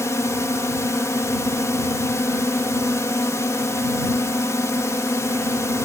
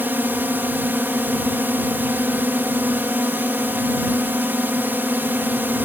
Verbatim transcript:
(no speech)